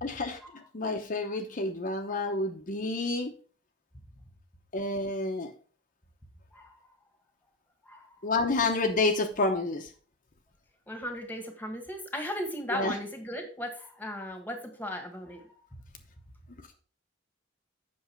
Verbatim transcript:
My favorite K drama would be uh, one hundred Days of Promises. one hundred Days of Promises. I haven't seen that one. Yeah. Is it good? What's uh what's the plot about it?